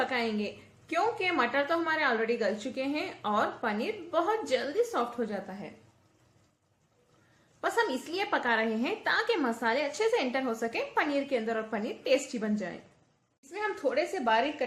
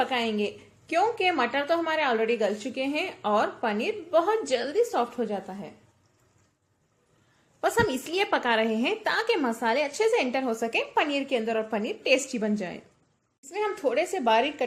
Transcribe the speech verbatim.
पकाएंगे, क्योंकि मटर तो हमारे ऑलरेडी गल चुके हैं और पनीर बहुत जल्दी सॉफ्ट हो जाता है। बस हम इसलिए पका रहे हैं ताकि मसाले अच्छे से एंटर हो सके पनीर के अंदर और पनीर टेस्टी बन जाए। इसमें हम थोड़े से बारीक